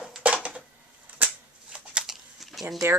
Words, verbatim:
And there